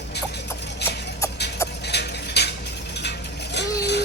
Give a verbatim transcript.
(no speech)